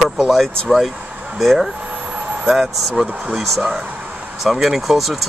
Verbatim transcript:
purple lights right there, that's where the police are. So I'm getting closer to